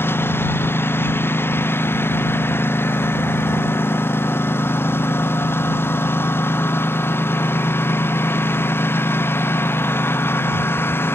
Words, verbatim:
(no speech)